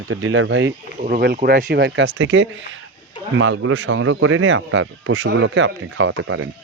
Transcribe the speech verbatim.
তো ডিলার ভাই রুবেল কুরাইশি ভাইয়ের কাছ থেকে মালগুলো সংগ্রহ করে নিয়ে আপনার পশুগুলোকে আপনি খাওয়াতে পারেন।